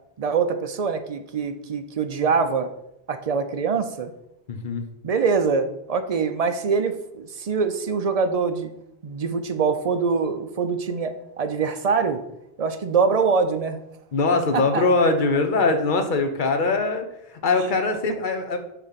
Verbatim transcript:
da outra pessoa, né, que, que, que, que odiava aquela criança, uhum. beleza, ok. Mas se, ele, se, se o jogador de, de futebol for do, for do time adversário, eu acho que dobra o ódio, né? Nossa, dobra o ódio, verdade. Nossa, e o cara... Ah, o cara sempre...